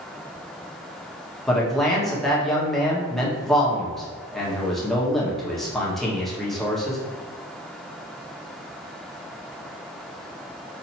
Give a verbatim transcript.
But a glance at that young man meant volumes, and there was no limit to his spontaneous resources.